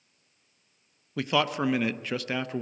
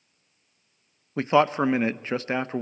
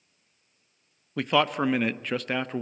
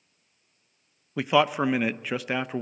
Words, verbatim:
We thought for a minute just after